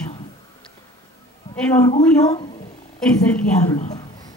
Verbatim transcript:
El orgullo es el diablo.